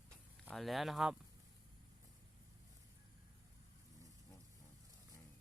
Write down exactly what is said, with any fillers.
เอาแล้วนะครับ